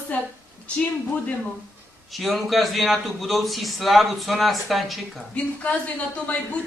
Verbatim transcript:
чим будемо. Či on ukazuje na tú budoucí slávu, co nás tam čeká. Він вказує на ту майбутню